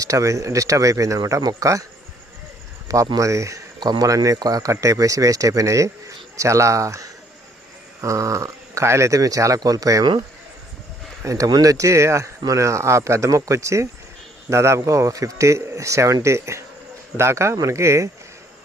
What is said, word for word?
Disturb disturb అయిపోయింది అనమాట మొక్క. పాపం అది కొమ్మలన్నీ కట్ అయిపోయి వేస్ట్ అయిపోయినాయి. చాలా కాయలు అయితే మేము చాలా కోల్పోయాము. ఇంతకుముందు వచ్చి మన ఆ పెద్ద మొక్క వచ్చి దాదాపుగా ఒక ఫిఫ్టీ సెవెంటీ దాకా మనకి